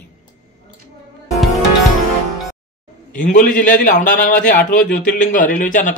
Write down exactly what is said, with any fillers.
हिंगोली जिल्ह्यातील औंढा नागनाथ हे आठवं ज्योतिर्लिंग रेल्वेच्या